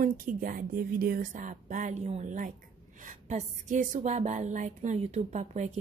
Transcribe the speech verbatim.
On qui garde vidéo ça ba li on like parce que sou pas ba like là YouTube pas pour